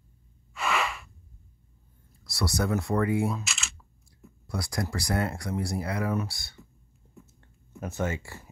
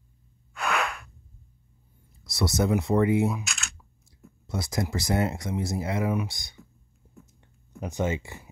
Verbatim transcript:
So seven forty plus ten percent because I'm using atoms. That's like